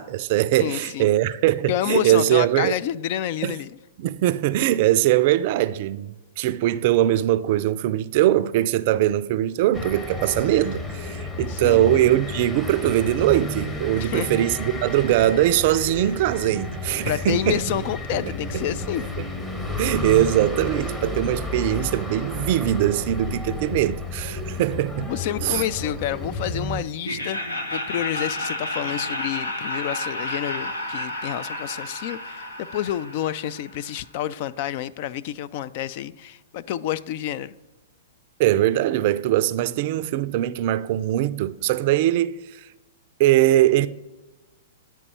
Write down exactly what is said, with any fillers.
Essa é, Sim, sim. é, Porque é uma emoção, essa tem é a uma carga de verdade. adrenalina ali. Essa é a verdade. Tipo, então a mesma coisa é um filme de terror. Por que que você tá vendo um filme de terror? Porque tu quer passar medo. Então Sim. eu digo pra tu ver de noite, ou de preferência de madrugada e sozinho em casa ainda. Pra ter imersão completa, tem que ser assim. Exatamente, pra ter uma experiência bem vívida assim do que que é ter medo. Você me convenceu, cara. Vou fazer uma lista, vou priorizar isso que você tá falando sobre primeiro o gênero que tem relação com o assassino. Depois eu dou uma chance aí pra esse tal de fantasma aí, pra ver o que que acontece aí. Vai que eu gosto do gênero. É verdade, vai que tu gosta. Mas tem um filme também que marcou muito, só que daí ele, é, ele